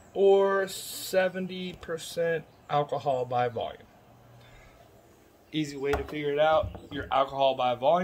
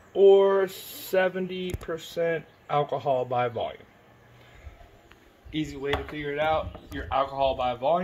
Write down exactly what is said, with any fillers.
or seventy percent alcohol by volume. Easy way to figure it out, your alcohol by volume.